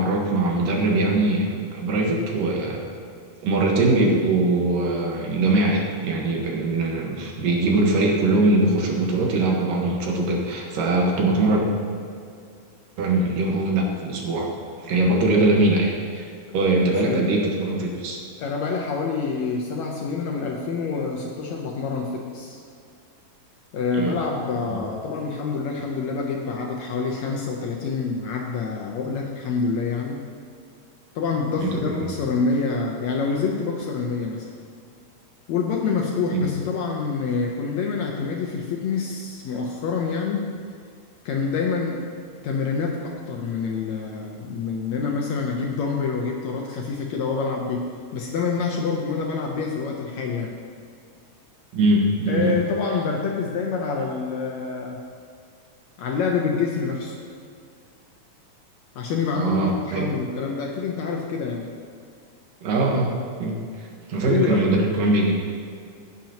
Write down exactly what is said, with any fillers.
أروح مع مدرب يعني برايفت، ومرتين بيبقوا جماعي، يعني بن- بيجيبوا الفريق كلهم اللي بيخشوا البطولات يلعبوا بعض ماتشات وكده. فكنت بتمرن يوم لا في الأسبوع. هي برضه رياضة جميلة يعني. هو أنت بقالك قد إيه بتتمرن فيتنس؟ انا بقالي حوالي سبع سنين، انا من ألفين وستاشر بتمرن فيتنس. أه مم. بلعب، آه، طبعا الحمد لله الحمد لله بقيت بعدد حوالي خمسة وثلاثين عدة عقلة الحمد لله يعني. طبعا الحمد الضغط ده لله. بكسر المية، يعني لو نزلت بكسر المية مثلا. والبطن مفتوح، مم. بس طبعا آه، كنت دايما اعتمادي في الفيتنس مؤخرا يعني كان دايما تمرينات اكتر من ال من ان انا مثلا اجيب دمبل واجيب طارات خفيفه كده وبلعب بيها، بس ده ما يمنعش برضه ان انا بلعب بيها في الوقت الحالي يعني. مم. مم. آه، طبعا بركز دايما على ال- على اللعب بالجسم نفسه عشان يبقى عنده نقطة اه حركة ايوه. والكلام ده، اكيد انت عارف كده يعني. اه اه. مم. على فكرة كان المدرب كمان بيجي.